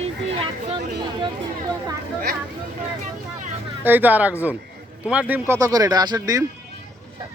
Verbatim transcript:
এই তো আর একজন। তোমার ডিম কত করে এটা? হাঁসের ডিম